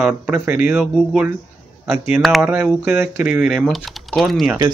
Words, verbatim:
preferido Google. Aquí en la barra de búsqueda escribiremos Konya, que